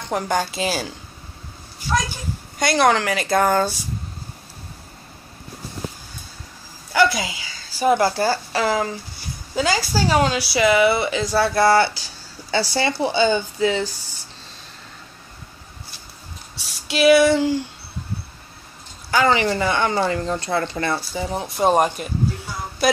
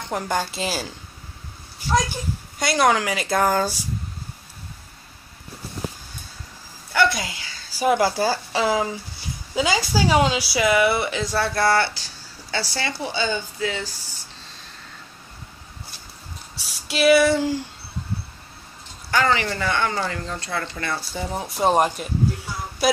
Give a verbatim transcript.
one back in. I can... Hang on a minute, guys. Okay, sorry about that. Um, the next thing I want to show is I got a sample of this skin. I don't even know. I'm not even going to try to pronounce that. I don't feel like it. But